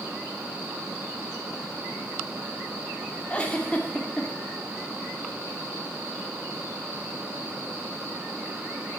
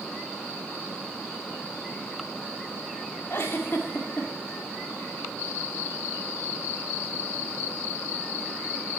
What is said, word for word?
(no speech)